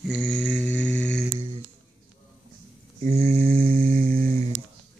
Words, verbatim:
Mm. Mm.